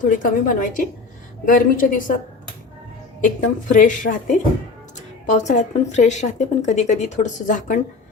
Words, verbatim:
थोडी कमी बनवायची. गरमीच्या दिवसात एकदम फ्रेश राहते, पावसाळ्यात पण फ्रेश राहते, पण कधी कधी थोडंसं झाकण